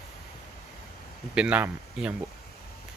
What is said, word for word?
มันเป็นน้ำอีหยังบ่